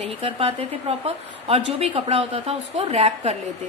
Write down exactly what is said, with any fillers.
नहीं कर पाते थे प्रॉपर, और जो भी कपड़ा होता था उसको रैप कर लेते